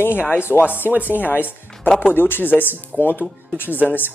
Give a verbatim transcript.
cem reais ou acima de cem reais para poder utilizar esse desconto, utilizando esse